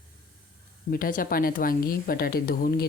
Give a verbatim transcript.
मिठाच्या पाण्यात वांगी बटाटे धुवून घेतले.